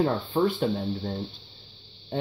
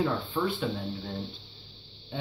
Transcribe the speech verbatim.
our First Amendment